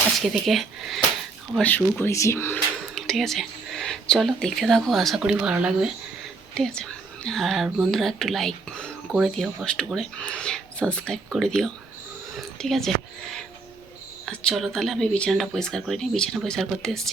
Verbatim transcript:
আজকে থেকে আবার শুরু করেছি। ঠিক আছে, চলো দেখতে থাকো, আশা করি ভালো লাগবে। ঠিক আছে, আর বন্ধুরা একটু লাইক করে দিও, কষ্ট করে সাবস্ক্রাইব করে দিও। ঠিক আছে, আর চলো তাহলে আমি বিছানাটা পরিষ্কার করে নিই। বিছানা পরিষ্কার করতে এসেছি।